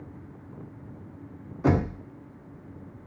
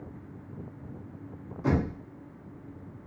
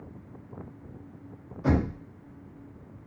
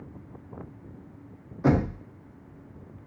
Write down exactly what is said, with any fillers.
(no speech)